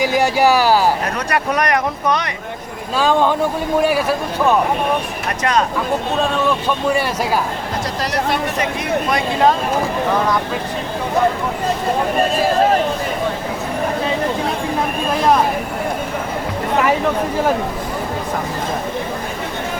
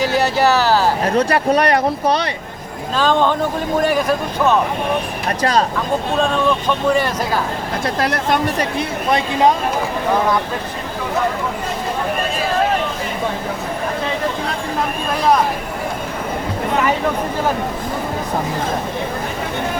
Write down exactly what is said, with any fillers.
রোজা খোলায় এখন কয় না ওগুলি মরে গেছে বুঝছো। আচ্ছা আমার পুরানো লোক সব মরে গেছে গা। আচ্ছা তাহলে সামনে কি কয় কিনা জিলাপির নাম কি ভাইয়া? সামনে যা